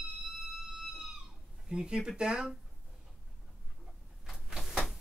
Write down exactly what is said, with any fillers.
Can you keep it down?